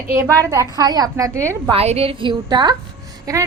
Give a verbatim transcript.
এবার দেখাই আপনাদের বাইরের ভিউটা। এখানে